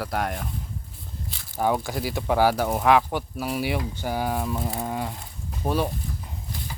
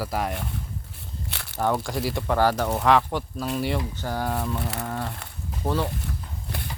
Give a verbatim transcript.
tayo. Tawag kasi dito parada o hakot ng niyog sa mga puno.